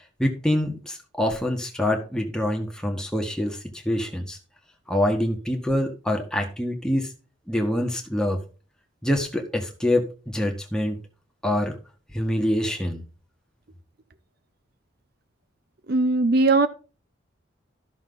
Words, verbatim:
Victims often start withdrawing from social situations, avoiding people or activities they once loved, just to escape judgment or humiliation. Mm, beyond